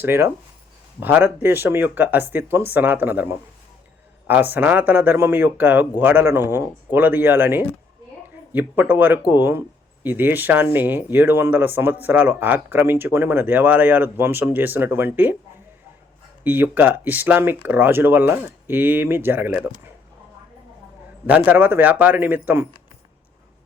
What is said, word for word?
శ్రీరామ్. భారతదేశం యొక్క అస్తిత్వం సనాతన ధర్మం. ఆ సనాతన ధర్మం యొక్క గోడలను కూలదీయాలని ఇప్పటి వరకు ఈ దేశాన్ని ఏడు వందల సంవత్సరాలు ఆక్రమించుకొని మన దేవాలయాలు ధ్వంసం చేసినటువంటి ఈ యొక్క ఇస్లామిక్ రాజుల వల్ల ఏమీ జరగలేదు. దాని తర్వాత వ్యాపార నిమిత్తం